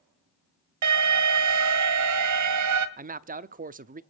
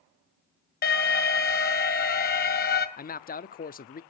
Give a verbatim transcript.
I mapped out a course of re